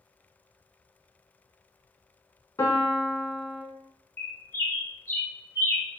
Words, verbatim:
(no speech)